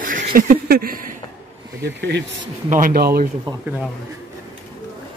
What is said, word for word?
I get paid nine dollars a fucking hour.